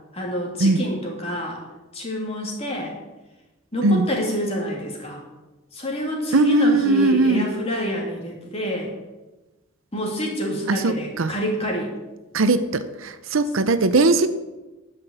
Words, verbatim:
あのチキンとか注文して残ったりするじゃないですか。それを次の日エアフライヤーに入れて、もうスイッチ押すだけでカリカリカリッと。そっか、だって電子